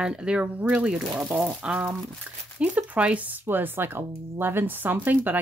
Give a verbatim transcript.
and they're really adorable. Um, I think the price was like eleven something, but I